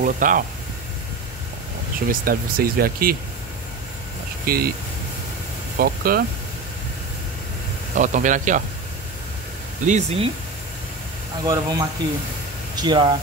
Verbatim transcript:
Tá, ó. Deixa eu ver se dá pra vocês verem aqui. Acho que foca. Ó, estão vendo aqui, ó. Lisinho. Agora vamos aqui tirar